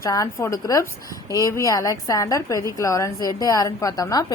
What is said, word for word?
Stanford grips, AV Alexander, ferric Lawrence. Head யாருன்னு பார்த்தோம்னா